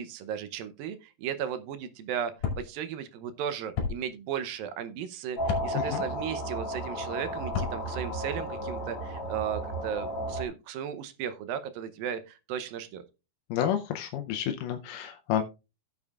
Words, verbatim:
даже, чем ты, и это вот будет тебя подстегивать, как бы тоже иметь больше амбиции, и, соответственно, вместе вот с этим человеком идти там к своим целям каким-то, а, как-то к свое к своему успеху, да, который тебя точно ждет. Да, хорошо, действительно. А